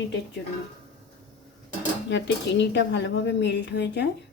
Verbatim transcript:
মিনিটের জন্য, যাতে চিনিটা ভালোভাবে মেল্ট হয়ে যায়।